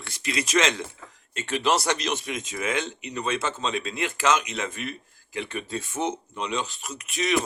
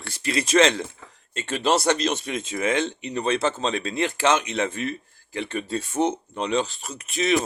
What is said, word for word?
spirituelle, et que dans sa vie spirituelle, il ne voyait pas comment les bénir, car il a vu quelques défauts dans leur structure.